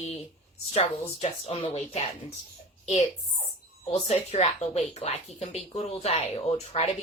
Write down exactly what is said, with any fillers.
struggles just on the weekend. It's also throughout the week. Like, you can be good all day or try to be